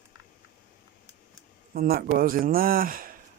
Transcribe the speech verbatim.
And that goes in there.